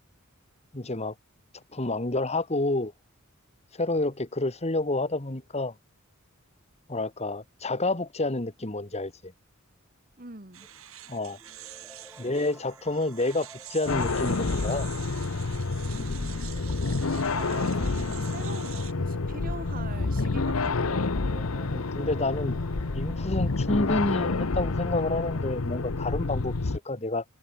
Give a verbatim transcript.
이제 막 작품 완결하고 새로 이렇게 글을 쓰려고 하다 보니까 뭐랄까 자가 복제하는 느낌 뭔지 알지? 음. 어, 내 작품을 내가 복제하는 느낌이 드는 거야. 아, 새로운 것이 필요할 시기구나. 근데 나는 인수는 충분히 했다고 생각을 하는데 뭔가 다른 방법이 있을까? 내가